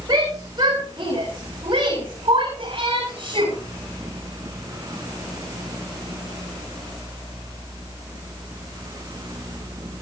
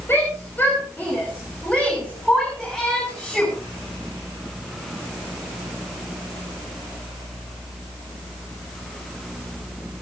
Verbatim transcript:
Fit the penis. Please point and shoot.